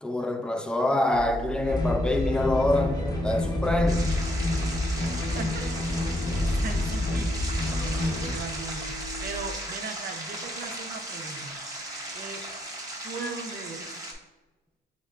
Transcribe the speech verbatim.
como reemplazó a Kylian Mbappé, y míralo ahora, está en su prime. Pero, ven acá, yo te voy a hacer una pregunta. Eh, ¿tú de dónde eres?